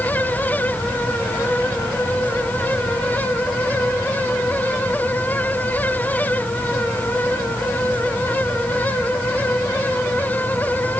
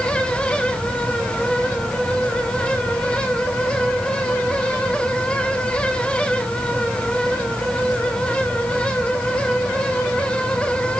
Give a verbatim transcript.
(no speech)